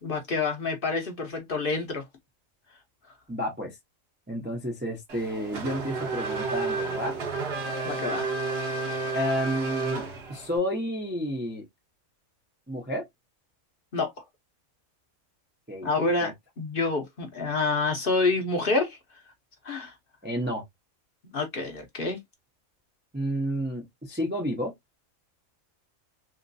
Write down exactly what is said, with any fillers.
Va que va, me parece perfecto, le entro. Va, pues. Entonces, este, yo empiezo preguntando, ¿va? Va que va. Em, ¿soy mujer? No. Ok, Ahora perfecto. yo, ah, ¿soy mujer? Eh, no. Ok, ok. Mm, ¿sigo vivo?